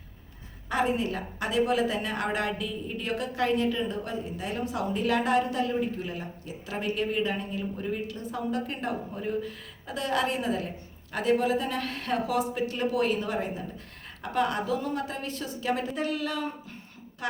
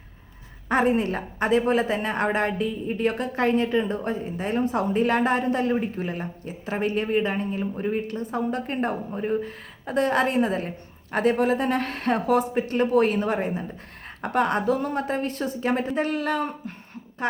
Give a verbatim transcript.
അറിയുന്നില്ല. അതേപോലെ തന്നെ അവിടെ അടി ഇടിയൊക്കെ കഴിഞ്ഞിട്ടുണ്ട്. എന്തായാലും സൗണ്ട് ഇല്ലാണ്ട് ആരും തല്ലു പിടിക്കില്ലല്ലോ. എത്ര വലിയ വീടാണെങ്കിലും ഒരു വീട്ടിൽ സൗണ്ടൊക്കെ ഉണ്ടാവും, ഒരു അത് അറിയുന്നതല്ലേ. അതേപോലെ തന്നെ ഹോസ്പിറ്റലിൽ പോയി എന്ന് പറയുന്നുണ്ട്. അപ്പോൾ അതൊന്നും അത്ര വിശ്വസിക്കാൻ പറ്റും. ഇതെല്ലാം